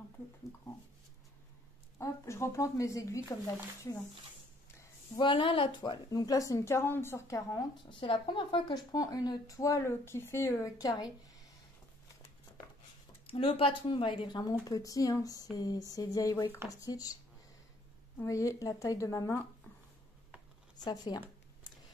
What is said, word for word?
Un peu plus grand. Hop, je replante mes aiguilles comme d'habitude. Voilà la toile. Donc là, c'est une quarante sur quarante. C'est la première fois que je prends une toile qui fait euh, carré. Le patron, bah, il est vraiment petit. Hein. C'est D I Y Cross Stitch. Vous voyez la taille de ma main. Ça fait un.